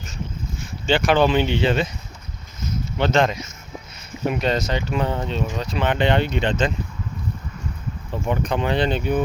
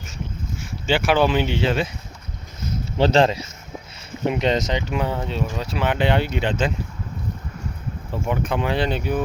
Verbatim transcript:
દેખાડવા માંડી છે હવે વધારે, કેમ કે સાઈડમાં જો વચમાં આડે આવી ગઈ રાધન તો પડખામાં છે ને કયું